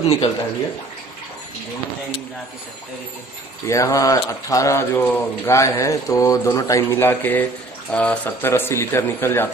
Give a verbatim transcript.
निकलता है भैया यहाँ अठारह जो गाय है तो दोनों टाइम मिला के सत्तर अस्सी लीटर निकल जाता है।